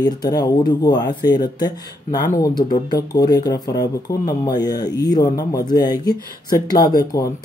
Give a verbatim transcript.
ಇರ್ತಾರೆ, ಅವರಿಗೂ ಆಸೆ ಇರುತ್ತೆ ನಾನು ಒಂದು ದೊಡ್ಡ ಕೋರಿಯೋಗ್ರಾಫರ್ ಆಗಬೇಕು, ನಮ್ಮ ಹೀರೋನ ಮದುವೆ ಆಗಿ ಸೆಟ್ಲ್ ಆಗಬೇಕು ಅಂತ